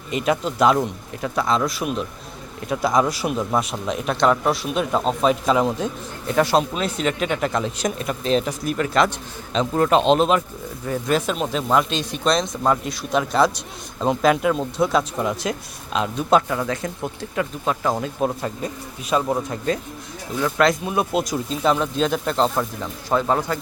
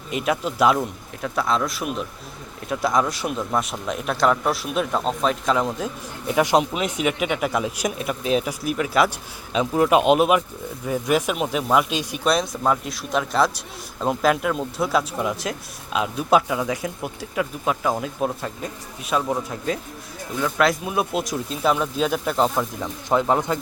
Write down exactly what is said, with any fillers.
এটা তো দারুণ, এটা তো আরও সুন্দর, এটা তো আরও সুন্দর মাশাআল্লাহ। এটা কালারটাও সুন্দর, এটা অফ হোয়াইট কালার মধ্যে। এটা সম্পূর্ণই সিলেক্টেড একটা কালেকশন। এটা এটা স্লিপের কাজ এবং পুরোটা অল ওভার ড্রেসের মধ্যে মাল্টি সিকোয়েন্স, মাল্টি সুতার কাজ এবং প্যান্টের মধ্যেও কাজ করা আছে। আর দুপাট্টাটা দেখেন, প্রত্যেকটার দুপাট্টা অনেক বড় থাকবে, বিশাল বড় থাকবে। এগুলোর প্রাইস মূল্য প্রচুর, কিন্তু আমরা দুই হাজার টাকা অফার দিলাম। সবাই ভালো থাকবে।